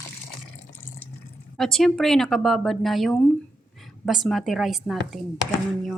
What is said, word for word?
At syempre, nakababad na yung basmati rice natin. Ganun yun.